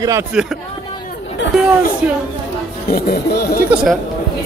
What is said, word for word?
Grazie. No, no, no, no. Che cos'è?